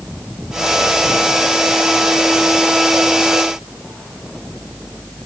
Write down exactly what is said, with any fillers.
(no speech)